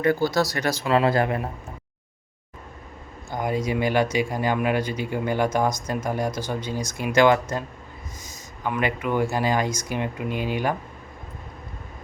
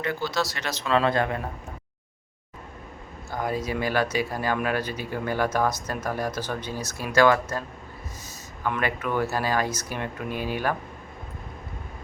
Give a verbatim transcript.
কোথাও সেটা শোনানো যাবে না। আর এই যে মেলাতে, এখানে আপনারা যদি কেউ মেলাতে আসতেন তাহলে এত সব জিনিস কিনতে পারতেন। আমরা একটু এখানে আইসক্রিম একটু নিয়ে নিলাম।